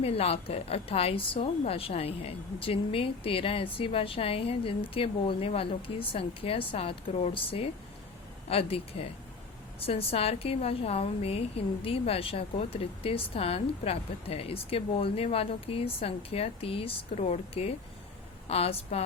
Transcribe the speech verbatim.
मिलाकर अट्ठाईस सौ भाषाएं हैं, जिनमें तेरह ऐसी भाषाएं हैं जिनके बोलने वालों की संख्या सात करोड़ से अधिक है। संसार की भाषाओं में हिंदी भाषा को तृतीय स्थान प्राप्त है। इसके बोलने वालों की संख्या तीस करोड़ के आसपास